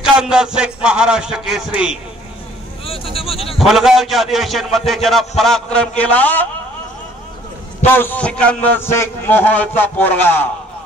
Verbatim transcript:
सिकंदर शेख महाराष्ट्र केसरी फुलगावच्या अधिवेशन मध्ये ज्याला पराक्रम केला तो सिकंदर शेख मोहोळचा पोरगा।